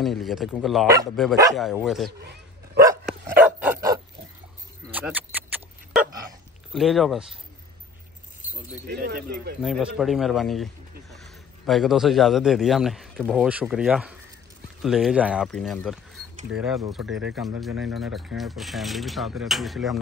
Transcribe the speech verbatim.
नहीं लिए थे क्योंकि लाल डब्बे बच्चे आए हुए थे। ले जाओ बस, नहीं बस बड़ी मेहरबानी जी। भाई को दोस्तों इजाज़त दे दी हमने कि बहुत शुक्रिया, ले जाएं आप इन्हें अंदर। डेरा है दोस्तों, डेरे के अंदर जो है इन्होंने रखे हैं, पर फैमिली भी साथ रहती है इसलिए हम